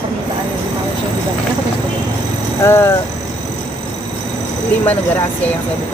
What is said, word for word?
Permintaan yang di Malaysia dibandingkan apa sebetulnya? Uh, lima negara Asia yang saya buka